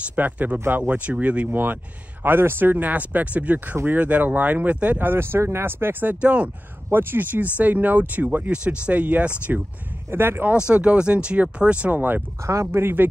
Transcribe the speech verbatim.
perspective about what you really want. Are there certain aspects of your career that align with it? Are there certain aspects that don't? What you should say no to, what you should say yes to. And that also goes into your personal life. How many vacations